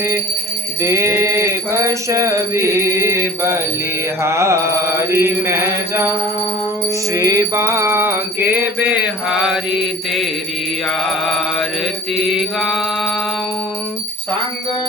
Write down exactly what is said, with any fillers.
देख छवि बलिहारी मैं जाऊं, श्री बांके बिहारी तेरी आरती गाऊं। संग